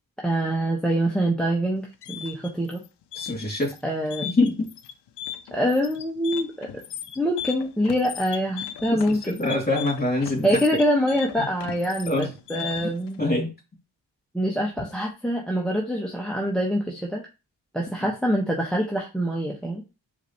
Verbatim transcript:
آه زي مثلا الدايفنج، دي خطيرة. بس مش الشتاء. آه آه ممكن، ليه لأ يعني، ممكن. أنا فاهم احنا هننزل هي كده كده مية ساقعة يعني، بس آه مش عارفة، بس حاسة أنا مجربتش بصراحة أعمل دايفنج في الشتاء، بس حاسة ما انت دخلت تحت المية، فاهم؟